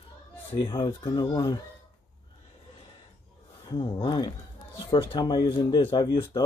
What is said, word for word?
see how it's gonna run. All right, it's the first time I'm using this. I've used the